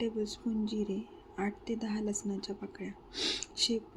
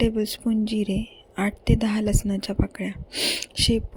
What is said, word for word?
tablespoon जिरे, आठ ते दहा लसणाच्या पाकळ्या, शेपू